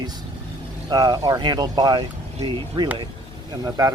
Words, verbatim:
uh, are handled by the relay and the battery.